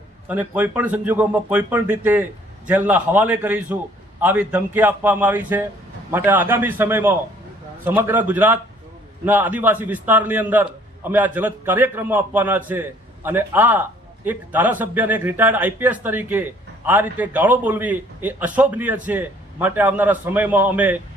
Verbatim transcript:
અને કોઈપણ સંજોગોમાં કોઈપણ રીતે જેલના હવાલે કરીશું આવી ધમકી આપવામાં આવી છે। માટે આગામી સમયમાં સમગ્ર ગુજરાતના આદિવાસી વિસ્તારની અંદર અમે આ જલદ કાર્યક્રમો આપવાના છે અને આ એક ધારાસભ્યને એક રિટાયર્ડ આઈપીએસ તરીકે આ રીતે ગાળો બોલવી એ અશોભનીય છે। માટે આવનારા સમયમાં અમે